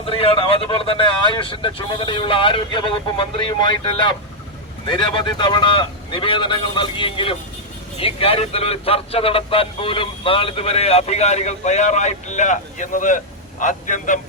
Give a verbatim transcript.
മന്ത്രിയാണ്. അതുപോലെ തന്നെ ആയുഷിന്റെ ചുമതലയുള്ള ആരോഗ്യ വകുപ്പ് മന്ത്രിയുമായിട്ടെല്ലാം നിരവധി തവണ നിവേദനങ്ങൾ നൽകിയെങ്കിലും ഈ കാര്യത്തിൽ ഒരു ചർച്ച നടത്താൻ പോലും നാളിതുവരെ അധികാരികൾ തയ്യാറായിട്ടില്ല എന്നത് അത്യന്തം